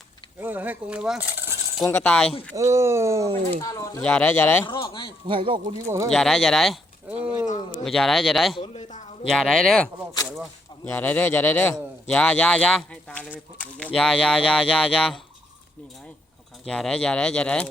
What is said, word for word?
เออให้กงเลยวะกงกระต่ายเอออย่าได้อย่าได้ให้รอกกูดีกว่าเฮ้ยอย่าได้อย่าได้เอออย่าได้อย่าได้อย่าได้เด้ออย่าได้เด้ออย่าได้เด้ออย่าอย่าอย่าอย่าอย่าอย่าอย่าอย่าอย่าได้อย่าได้อย่าได้